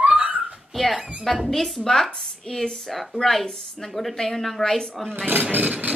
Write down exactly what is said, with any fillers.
Yeah, but this box is uh, rice. Nag-order tayo ng rice online.